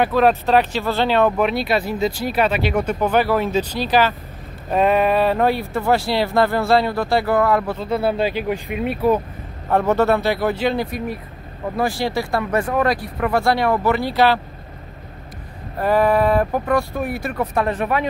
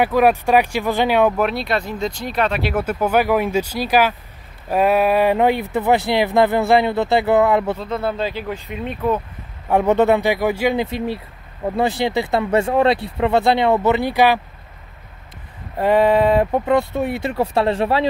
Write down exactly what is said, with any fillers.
Akurat w trakcie wożenia obornika z indycznika, takiego typowego indycznika, e, no i to właśnie w nawiązaniu do tego, albo to dodam do jakiegoś filmiku, albo dodam to jako oddzielny filmik odnośnie tych tam bezorek i wprowadzania obornika e, po prostu i tylko w talerzowaniu.